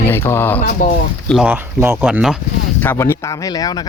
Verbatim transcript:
ยังไงก็รอรอก่อนเนาะครับวันนี้ตามให้แล้วนะครับ